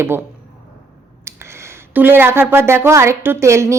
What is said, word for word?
নেব। তুলে রাখার পর দেখো আরেকটু তেল নিয়ে